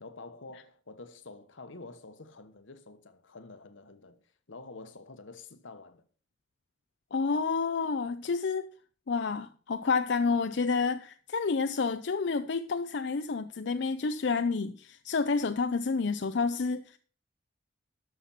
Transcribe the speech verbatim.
然后包括我的手套，因为我的手是很冷，就手掌很冷很冷很冷，然后我的手套整个湿到完了。哦，就是哇，好夸张哦！我觉得这样你的手就没有被冻伤还是什么之类咩？就虽然你是有戴手套，可是你的手套是